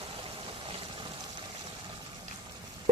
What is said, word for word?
(no speech)